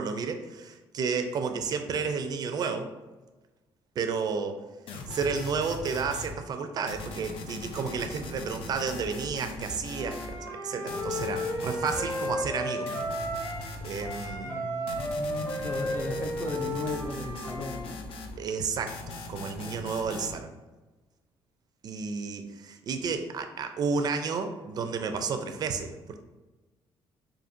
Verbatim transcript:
lo mire, que es como que siempre eres el niño nuevo, pero ser el nuevo te da ciertas facultades, porque es como que la gente te preguntaba de dónde venías, qué hacías, etcétera. Entonces era más fácil como hacer amigos. Eh, el efecto del nuevo del salón. Exacto, como el niño nuevo del salón. Y, y que a, a, hubo un año donde me pasó tres veces.